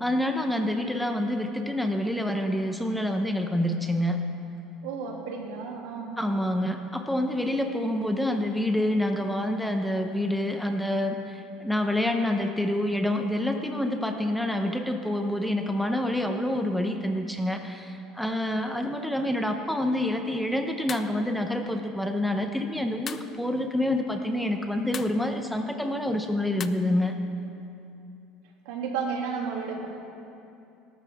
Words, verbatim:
அதனால நாங்க அந்த வீட்டெல்லாம் வந்து வித்துட்டு நாங்க வெளில வர வேண்டிய சூழ்நிலை வந்து எங்களுக்கு வந்துருச்சுங்க. ஓ! அப்படிங்களா? ஆ. ஆமாங்க. அப்போ வந்து வெளில போகும்போது அந்த வீடு, நாங்க வாழ்ந்த அந்த வீடு, அந்த நான் விளையாடின அந்த தெரு, இடம் இது எல்லாத்தையுமே வந்து பார்த்தீங்கன்னா, நான் விட்டுட்டு போகும்போது எனக்கு மனவலி அவ்ளோ ஒரு வலி தந்துச்சுங்க. ஆ அது மட்டும் இல்லாம என்னோட அப்பா வந்து எல்லாத்தையும் இழந்துட்டு நாங்க வந்து நகரப்புறத்துக்கு வரதுனால, திரும்பி அந்த ஊருக்கு போறதுக்குமே வந்து பார்த்தீங்கன்னா, எனக்கு வந்து ஒரு மாதிரி சங்கட்டமான ஒரு சூழ்நிலை இருந்ததுங்க. கண்டிப்பாங்க. ஏன்னா நம்மளோட